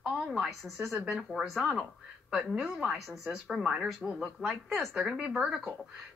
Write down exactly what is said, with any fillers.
all licenses have been horizontal, but new licenses for minors will look like this. They're going to be vertical.